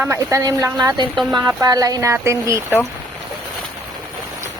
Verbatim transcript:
Maitanim lang natin itong mga palay natin dito.